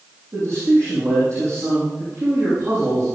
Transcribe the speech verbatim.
The distinction led to some peculiar puzzles